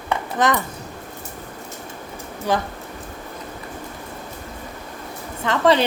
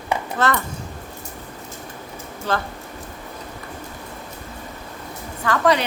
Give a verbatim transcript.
வா வா சாப்பாடு